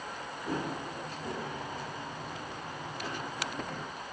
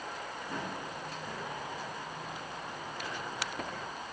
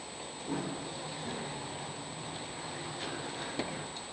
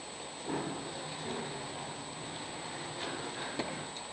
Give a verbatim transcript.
(no speech)